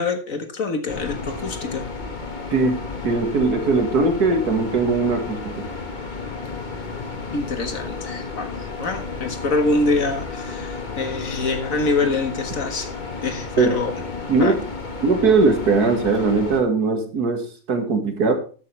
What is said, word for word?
electrónica, electroacústica. Sí, sí, es, el- es electrónica y también tengo una acústica. Interesante. Bueno, bueno, espero algún día eh, llegar al nivel en el que estás. Eh, pero No, no pierdo la esperanza, ¿eh? La neta no es, no es tan complicado.